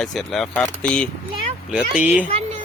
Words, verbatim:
เสร็จแล้วครับตีเหลือตี